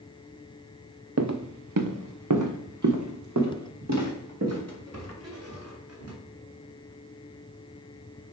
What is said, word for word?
(no speech)